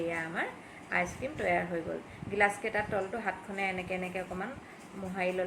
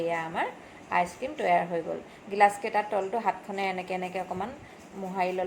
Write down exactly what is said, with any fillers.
এয়া আমাৰ আইচক্ৰীম তৈয়াৰ হৈ গ'ল। গিলাচকেইটাৰ তলটো হাতখনে এনেকৈ এনেকৈ অকণমান মোহাৰি ল'লে